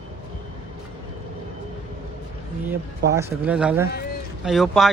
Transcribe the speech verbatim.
हे पहा सगळं झालं. ह्यो पहा